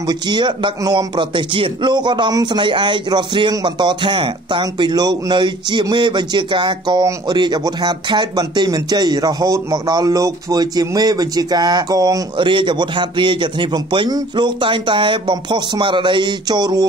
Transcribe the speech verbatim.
บุเชียดักนอมประเทศจีนโลกอดอมสไนไอรอเสียงบรรทอแท้ตั้งปีโลกในเจียเมบัญชีกากองเรียกอาวุธหัดคายบันตีเหมือนใจเราโหดหมอกดอนโลกเฟยเจียเมบัญชีกากองเรียกอาวุธหัดเรียกจากธนิพรมปิ้งโลกตายตายบอมพอกสมาร์ดโจร